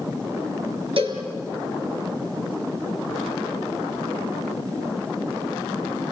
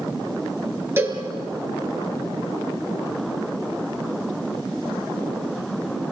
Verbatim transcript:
(no speech)